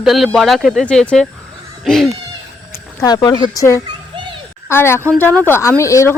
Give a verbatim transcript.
ডালের বড়া খেতে চেয়েছে, তারপর হচ্ছে আর এখন জানো তো আমি এরকম